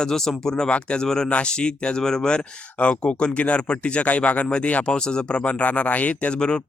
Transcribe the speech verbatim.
जो संपूर्ण भाग, त्याचबरोबर नाशिक, त्याचबरोबर कोकण किनारपट्टीच्या काही भागांमध्ये ह्या पावसाचं प्रमाण राहणार आहे. त्याचबरोबर